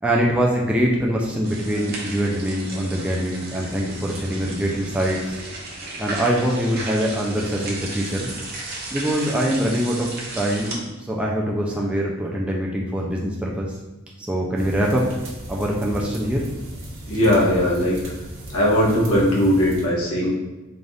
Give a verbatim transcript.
And it was a great conversation between you and me on the gaming. And thank you for sharing your great insights. And I hope you will have another session in the future. Because I am running out of time, so I have to go somewhere to attend a meeting for business purpose. So can we wrap up our conversation here? Yeah, yeah, like I want to conclude it by saying